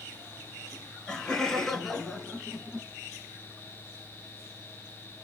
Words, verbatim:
(no speech)